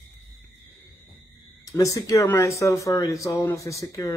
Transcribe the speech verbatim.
I secure myself already, so I don't know if I secure